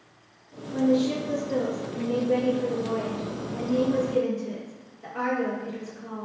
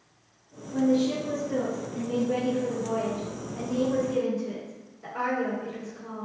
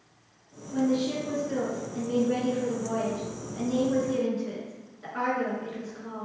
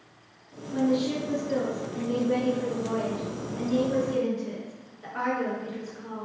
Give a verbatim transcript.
When the ship was built and made ready for the voyage, a name was given to it, the Argo it was called.